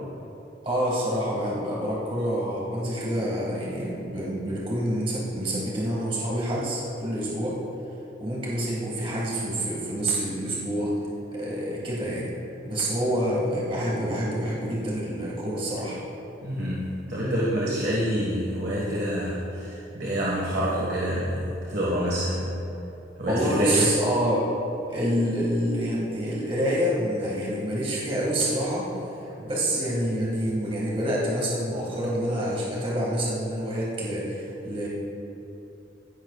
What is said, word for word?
اه الصراحة بحب بلعب كورة، بنزل كده يعني بن- بنكون مثبت- مثبتين أنا وأصحابي حجز كل أسبوع، وممكن مثلا يكون في حجز في, في, في نص الأسبوع، آه كده يعني. بس هو ب- بحب بحب بحب جدا الكورة الصراحة. مم. طب انت بتمارسش اي هوايات كده بعيدة عن الحركة وكده، يعني تقرا مثلا، هوايات والله بص، فكرية؟ اه ال ال يعني القراية ما- يعني ماليش فيها قوي الصراحة. بس يعني يعني يعني بدأت مثلا مؤخرا ان انا أش- اتابع مثلا روايات ل